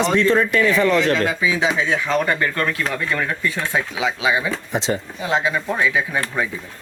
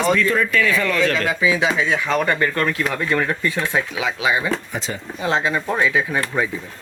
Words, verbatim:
ভিতরে টেনে ফেলা যাবে। আপনি দেখাই যে হাওয়াটা বের করবেন কিভাবে, যেমন এটা পিছনের সাইড লাগাবেন। আচ্ছা, লাগানোর পর এটা এখানে ঘুরাই দিবেন।